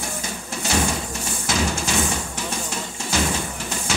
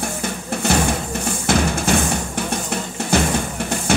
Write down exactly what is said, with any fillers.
(no speech)